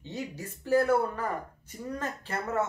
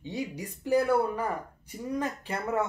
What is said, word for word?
ఈ డిస్ప్లేలో ఉన్న చిన్న కెమెరా